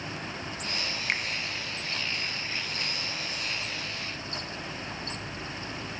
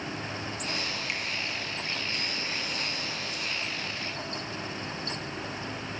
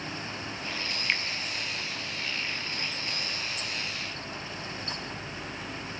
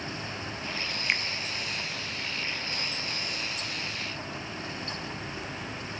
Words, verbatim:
(no speech)